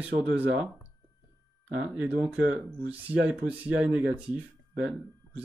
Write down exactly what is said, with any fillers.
sur deux A. Hein, et donc, euh, s'il y A est négatif, ben,